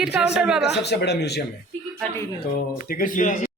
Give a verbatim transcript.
Ticket counter बाबा सबसे बड़ा museum है, तो टिकट ले लीजिए।